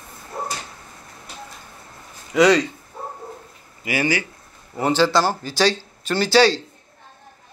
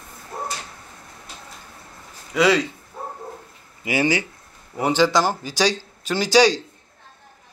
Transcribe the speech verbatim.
ఏయ్ ఏంది ఓన్ చేస్తాను ఇచ్చేయి చున్ని ఇచ్చేయి